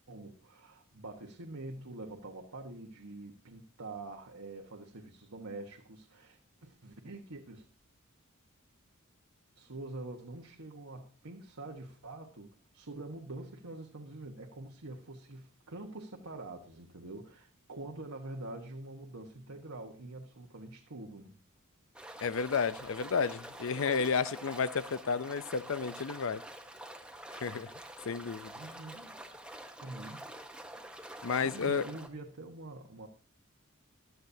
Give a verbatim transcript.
Como bater cimento, levantar uma parede, pintar, é, fazer serviços domésticos. Ver que pessoas elas não chegam a pensar de fato sobre a mudança que nós estamos vivendo. É como se fosse campos separados, entendeu? Quando é na verdade uma mudança integral em absolutamente tudo. É verdade, é verdade. E ele acha que não vai ser afetado, mas certamente ele vai. Sem dúvida. Uhum. Mas, ah, Inclusive, eu vi até uma, uma